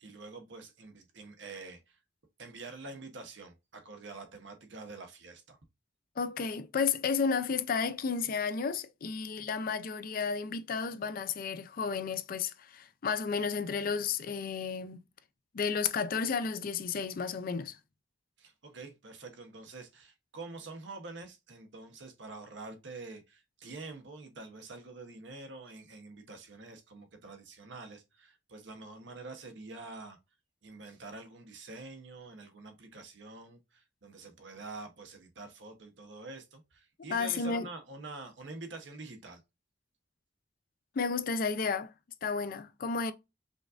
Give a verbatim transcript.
y luego pues eh, enviar la invitación acorde a la temática de la fiesta. Ok, pues es una fiesta de quince años y la mayoría de invitados van a ser jóvenes, pues más o menos entre los eh, de los catorce a los dieciséis, más o menos. Ok, perfecto. Entonces, como son jóvenes, entonces para ahorrarte tiempo y tal vez algo de dinero en, en invitaciones como que tradicionales, pues la mejor manera sería inventar algún diseño en alguna aplicación donde se pueda pues editar fotos y todo esto y Ah, sí, realizar me, una, una, una invitación digital. me gusta esa idea, está buena. Como en